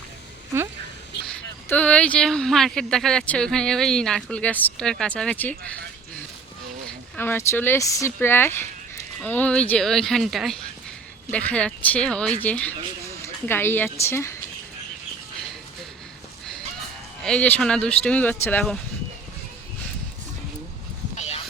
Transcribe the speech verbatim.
হুম তো এই যে মার্কেট দেখা যাচ্ছে ওইখানে ওই নারকেল গাছটার কাছাকাছি আমরা চলে এসেছি প্রায়। ওই যে ওইখানটায় দেখা যাচ্ছে ওই যে গাড়ি যাচ্ছে। এই যে সোনা দুষ্টুমি করছে দেখো।